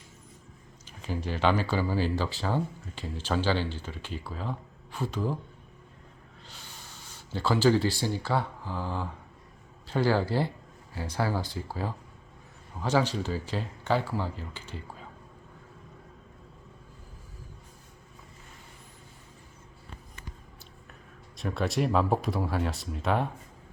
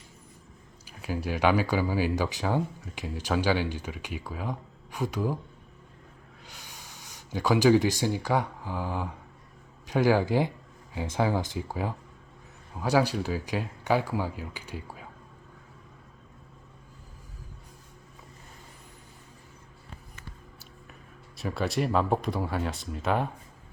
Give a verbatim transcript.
이렇게 이제 라면 끓으면 인덕션, 이렇게 이제 전자레인지도 이렇게 있고요. 후드. 이제 건조기도 있으니까 어, 편리하게 예, 사용할 수 있고요. 화장실도 이렇게 깔끔하게 이렇게 되어 있고요. 지금까지 만복부동산이었습니다.